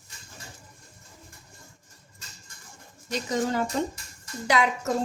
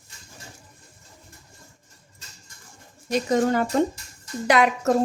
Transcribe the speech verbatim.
हे करून आपण डार्क करून